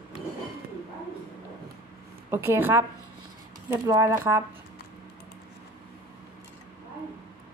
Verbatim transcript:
โอเคครับเรียบร้อยแล้วครับ